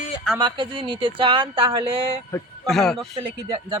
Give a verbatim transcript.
আমাকে যদি নিতে চান তাহলে কমেন্ট বক্সে লিখে